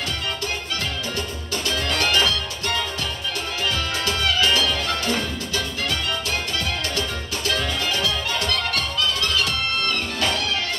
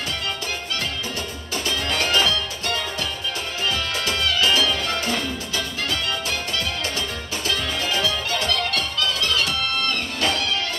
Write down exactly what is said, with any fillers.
(no speech)